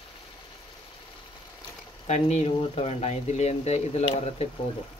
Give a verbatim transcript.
தண்ணீர் ஊற்ற வேண்டாம். இதுலேருந்து இதில் வர்றதே போதும்.